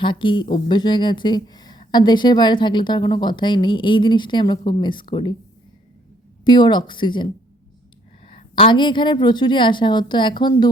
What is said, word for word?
থাকি, অভ্যেস হয়ে গেছে। আর দেশের বাইরে থাকলে তো আর কোনো কথাই নেই, এই জিনিসটাই আমরা খুব মিস করি, পিওর অক্সিজেন। আগে এখানে প্রচুরই আসা হতো, এখন দু